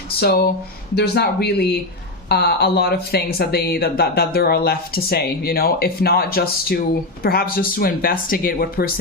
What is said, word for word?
So there's not really uh, a lot of things that they that, that that there are left to say, you know, if not just to perhaps just to investigate what per se